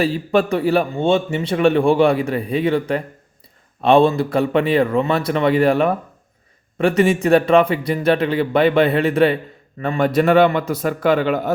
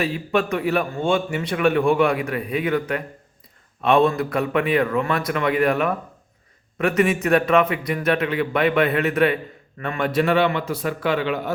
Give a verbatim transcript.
ಇಪ್ಪತ್ತು ಇಲ್ಲ ಮೂವತ್ತು ನಿಮಿಷಗಳಲ್ಲಿ ಹೋಗೋ ಹಾಗಿದ್ರೆ ಹೇಗಿರುತ್ತೆ? ಆ ಒಂದು ಕಲ್ಪನೆಯೇ ರೋಮಾಂಚನವಾಗಿದೆ ಅಲ್ಲ? ಪ್ರತಿನಿತ್ಯದ ಟ್ರಾಫಿಕ್ ಜಂಜಾಟಗಳಿಗೆ ಬಾಯ್ ಬಾಯ್ ಹೇಳಿದರೆ ನಮ್ಮ ಜನರ ಮತ್ತು ಸರ್ಕಾರಗಳ